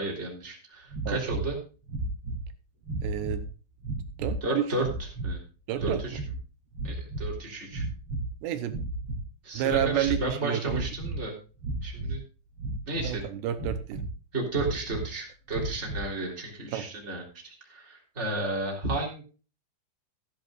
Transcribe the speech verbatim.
Hayır, yanlış. Kaç Tamam. oldu? Ee, dört mü Dört üç mü? dört mü? Dört Dört dört mü? üç mü? E, dört üç üç. Neyse, Sıra karıştı. beraberlikmiş Ben gibi yapalım. başlamıştım da şimdi Tamam neyse. tamam, dört dört diyelim. Yok, dört üç dört üç. dört üçten devam edelim çünkü Tamam. üç üçten devam etmiştik. Ee, hangi